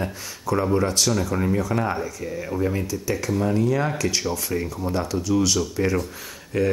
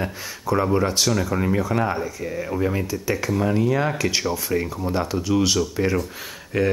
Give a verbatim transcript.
collaborazione con il mio canale, che è ovviamente Tecmania, che ci offre incomodato d'uso per